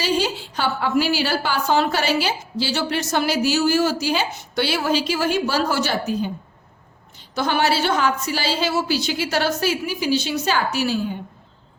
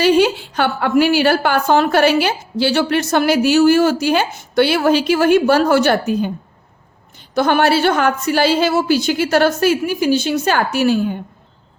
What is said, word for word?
ही हम अपनी needle pass on करेंगे, ये जो प्लीट्स हमने दी हुई होती है तो ये वही की वही बंद हो जाती है। तो हमारी जो हाथ सिलाई है वो पीछे की तरफ से इतनी फिनिशिंग से आती नहीं है।